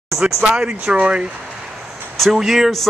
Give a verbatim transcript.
It's exciting, Troy. Two years.